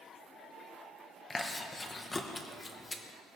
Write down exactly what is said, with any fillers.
(no speech)